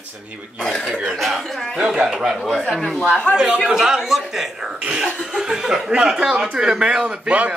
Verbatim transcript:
And he would, you would figure it out. Phil got it right away. Well, because I looked at her. You can tell between a male and a female.